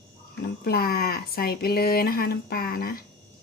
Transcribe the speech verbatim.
น้ำปลาใส่ไปเลยนะคะน้ำปลานะ